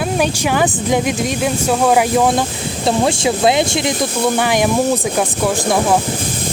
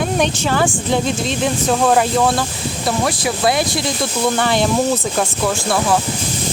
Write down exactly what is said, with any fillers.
Не час для відвідин цього району, тому що ввечері тут лунає музика з кожного